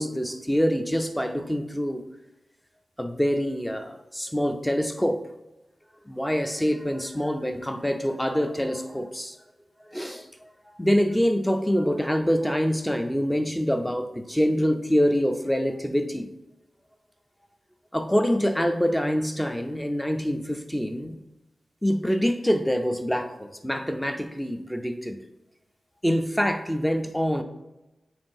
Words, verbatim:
this theory just by looking through a very uh, small telescope. Why I say it when small when compared to other telescopes. Then again, talking about Albert Einstein, you mentioned about the general theory of relativity. According to Albert Einstein in nineteen fifteen, he predicted there was black holes, mathematically he predicted. In fact, he went on